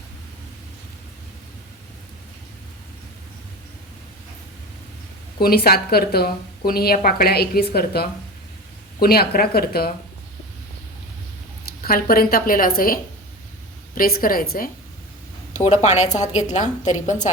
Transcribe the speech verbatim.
कोणी सात करतं, कोणी या पाकळ्या एकवीस करतं, कोणी अकरा करतं. खालपर्यंत आपल्याला असं हे प्रेस करायचं आहे. थोडं पाण्याचा हात घेतला तरी पण चालेल.